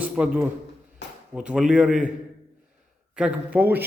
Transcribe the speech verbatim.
Господу, от Валеры, как получилось.